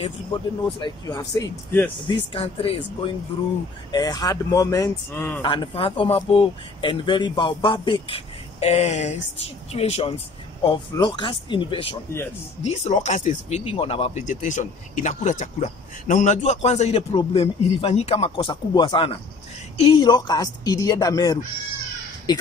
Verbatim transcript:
Everybody knows, like you have said, yes, this country is going through uh, hard moments, mm. unfathomable and very barbaric uh, situations of locust invasion. Yes. This locust is feeding on our vegetation, inakula chakula. Na unajua kwanza ile problem ilifanyika makosa kubwa sana. Hii locust ilienda Meru.